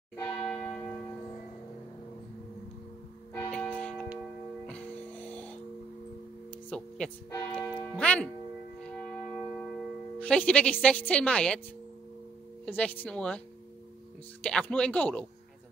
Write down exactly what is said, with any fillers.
So, jetzt. Mann! Stelle ich die wirklich sechzehn Mal jetzt? Für sechzehn Uhr? Das geht auch nur in Godo.